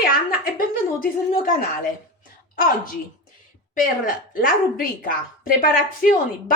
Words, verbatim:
Anna e benvenuti sul mio canale. Oggi per la rubrica preparazioni